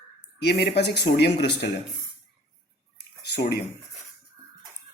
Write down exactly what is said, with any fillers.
ये मेरे पास एक सोडियम क्रिस्टल है, सोडियम